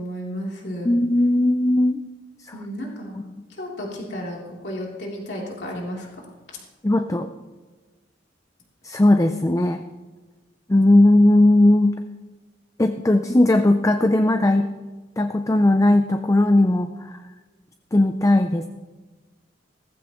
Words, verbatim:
思います。そう、なんか、京都来たらここ寄ってみたいとかありますか？京都、そうですね。うーん。えっと、神社仏閣でまだ行ったことのないところにも行ってみたいです。